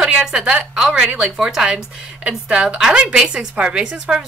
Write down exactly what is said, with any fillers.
I've said that already like four times and stuff. I like Basics part. Basics part